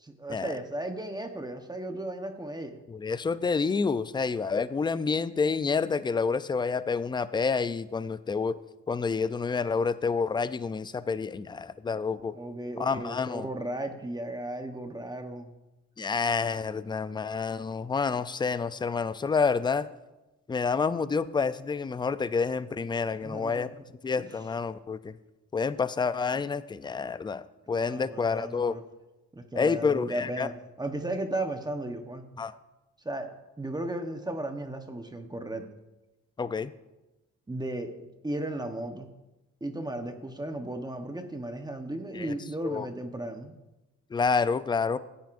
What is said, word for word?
Sí, o sea, ya Ya, sabes quién es, pero yo no sabía que tú vainas con ella. por eso te digo, o sea, iba a haber un ambiente ahí, ñerda, que Laura se vaya a pegar una pea y cuando esté, bo- cuando llegue tu novia, Laura esté borracha y comienza a pelear, ñerda, loco. O que, o Ah, que yo esté mano, borracho y haga algo raro. ñerda, mano. Juan, no sé, no sé, hermano. Eso la verdad me da más motivos para decirte que mejor te quedes en primera, que no vayas para esa fiesta, mano, porque pueden pasar vainas que, ñerda, pueden No, descuadrar mejor, mejor. todo. Es que me Ey, da pero ven mucha pena. acá. Aunque sabes que estaba pensando yo, Juan. Ah, O sea, yo creo que esa para mí es la solución correcta. ok. De ir en la moto y tomar de excusa que no puedo tomar porque estoy manejando y, me, y devolverme Eso. temprano. Claro, claro.